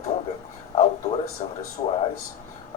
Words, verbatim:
Tunga, a autora Sandra Soares